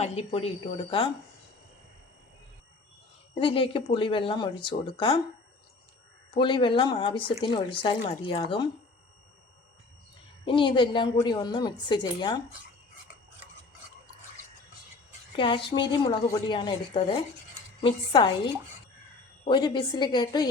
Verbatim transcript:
മല്ലിപ്പൊടി ഇട്ട് കൊടുക്കാം. ഇതിലേക്ക് പുളിവെള്ളം ഒഴിച്ചു കൊടുക്കാം. പുളിവെള്ളം ആവശ്യത്തിന് ഒഴിച്ചാൽ മതിയാകും. ഇനി ഇതെല്ലാം കൂടി ഒന്ന് മിക്സ് ചെയ്യാം. കാശ്മീരി മുളക് പൊടിയാണ് എടുത്തത്. മിക്സായി. ഒരു വിസിൽ കേട്ട്